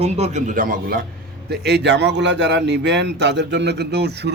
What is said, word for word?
সুন্দর কিন্তু জামাগুলা। তো এই জামাগুলা যারা নেবেন তাদের জন্য কিন্তু